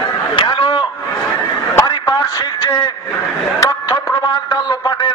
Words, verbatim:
কেন পারিপার্শ্বিক যে তথ্য প্রমাণ তার লোপাটের